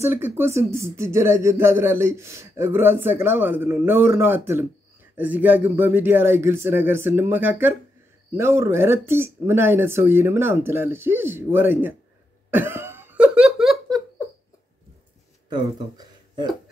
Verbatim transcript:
ስልክ እኮ ስንት ስትጀራጀን ታድራለች እግሯን ሰቅላ ማለት ነው ነውር ነው አትልም እዚህ ጋር ግን በሚዲያ ላይ ግልጽ ነገር ስንመካከር ነውር ረቲ ምን አይነት ሰውዬ ነው ምናምን ትላለች እሺ ወረኛ ተው ተው